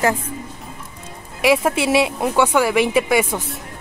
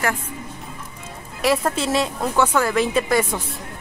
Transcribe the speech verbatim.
Esta tiene un costo de veinte pesos.